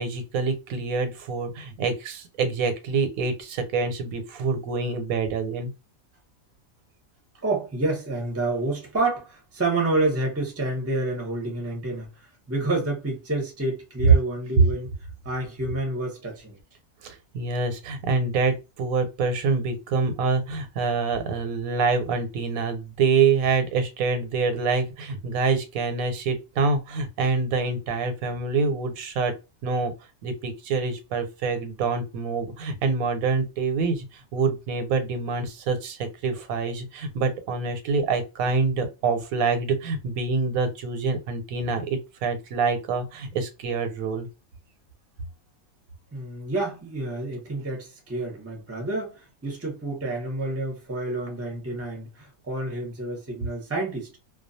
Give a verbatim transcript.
magically cleared for ex- exactly eight seconds before going bad again. Oh, yes, and the worst part, someone always had to stand there and holding an antenna because the picture stayed clear only when a human was touching it. Yes, and that poor person become a uh, live antenna. They had stand there like, guys, can I sit now? And the entire family would shut. No, the picture is perfect. Don't move. And modern T Vs would never demand such sacrifice. But honestly, I kind of liked being the chosen antenna. It felt like a scared role. Mm, yeah, yeah, I think that's scared. My brother used to put animal foil on the antenna and call himself a signal scientist.